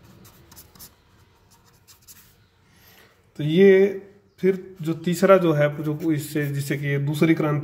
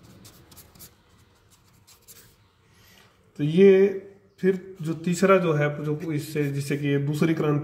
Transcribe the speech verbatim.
तो ये फिर जो तीसरा जो है जो इससे जिससे कि दूसरी क्रांति